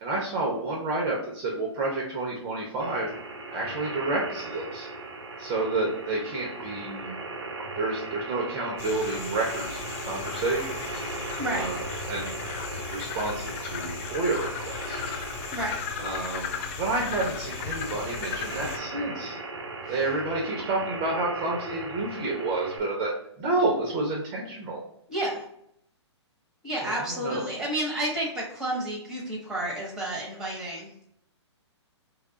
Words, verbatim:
And I saw one write-up that said, well, Project twenty twenty-five actually directs this so that they can't be, there's there's no accountability of records, conversations, right. um, and responses to FOIA requests. Right. Um, but I haven't seen anybody mention that since. Everybody keeps talking about how clumsy and goofy it was, but that, no, this was intentional. Yeah. Yeah, absolutely. I mean, I think the clumsy, goofy part is the inviting